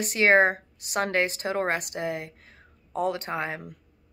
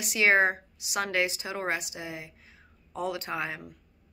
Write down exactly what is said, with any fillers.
This year, Sunday's total rest day, all the time.